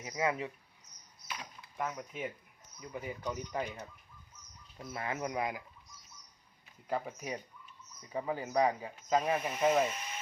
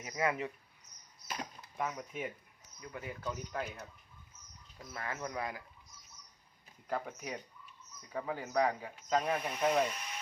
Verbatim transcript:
เฮ็ดงานอยู่ต่างประเทศอยู่ประเทศเกาหลีใต้ครับเป็นหมานวันวานอ่ะสิกลับประเทศสิกลับมาเรียนบ้านก็สร้างงานสั่งใช้ไว้